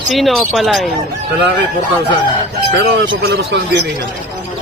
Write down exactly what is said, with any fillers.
Sino Opaline? Lalaki, four thousand. Pero papalabas ko ng D N A niya.